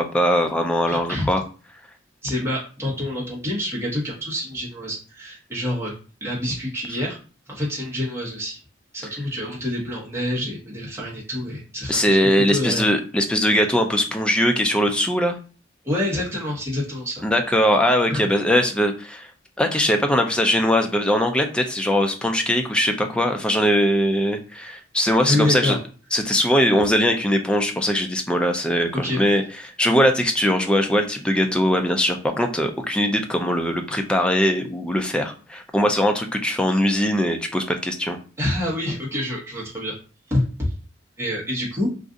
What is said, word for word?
Pas vraiment alors, je crois. C'est bah, dans ton, dans ton Pim's, le gâteau qui est en dessous, c'est une génoise. Et genre, euh, la biscuit cuillère, en fait, c'est une génoise aussi. C'est un truc où tu vas monter des blancs en neige et mettre de la farine et tout, et ça fait un truc un C'est peu. l'espèce euh, de l'espèce de gâteau un peu spongieux qui est sur le dessous là? Ouais, exactement, c'est exactement ça. D'accord. Ah ouais, ok. Bah, ouais, c'est- bah, ah, ok, je savais pas qu'on appelait ça génoise. Bah, en anglais peut-être c'est genre sponge cake ou je sais pas quoi. Enfin j'en ai. C'est moi, c'est Oui, comme ça que je... d'accord. C'était souvent on faisait lien avec une éponge. C'est pour ça que j'ai dit ce mot-là. C'est quand je... Ok. Mais je vois la texture, je vois, je vois le type de gâteau. Ouais, bien sûr. Par contre, euh, aucune idée de comment le, le préparer ou le faire. Pour moi, c'est vraiment un truc que tu fais en usine et tu poses pas de questions. Ah oui, ok, je, je vois très bien. Et, euh, et du coup,